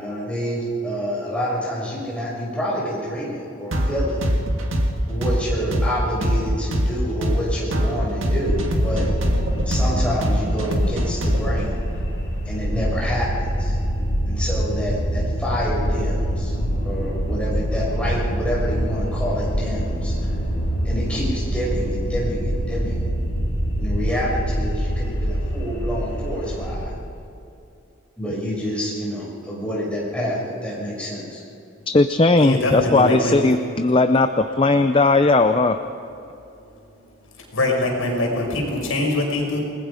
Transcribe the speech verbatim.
On the page, uh, a lot of times you cannot, you probably could dream it or feel it, what you're obligated to do or what you're born to do, but sometimes you go against the grain and it never happens until that, that fire dims or whatever, that light, whatever you want to call it, dims, and it keeps dimming and dimming and dimming. And the reality is you could have been a full-blown forest fire, but you just, you know, avoided that path, if that makes sense. Shit changed. That's why they say they let not the flame die out, huh? Right, like when like when people change what they do.